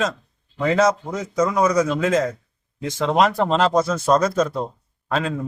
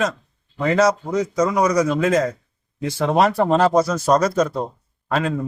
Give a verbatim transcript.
महिला पुरुष तरुण वर्ग जमलेले आहेत. मी सर्वांचं मनापासून स्वागत करतो आणि